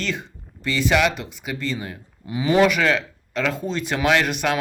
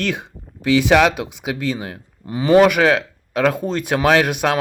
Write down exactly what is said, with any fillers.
їх п'ятдесяток з кабіною, може рахується майже саме